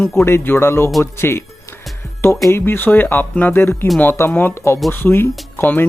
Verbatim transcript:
করে জোরালো হচ্ছে। তো এই বিষয়ে আপনাদের কি মতামত অবশ্যই কমেন্ট